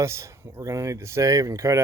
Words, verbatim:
What we're going to need to save and cut out.